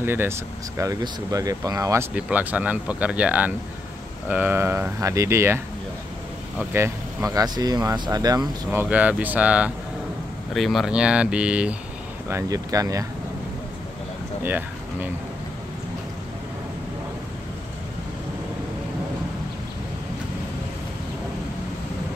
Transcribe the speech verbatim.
Dia sekaligus sebagai pengawas di pelaksanaan pekerjaan uh, H D D ya. Ya. Oke, makasih Mas Adam. Semoga bisa reamernya dilanjutkan ya. Ya, amin.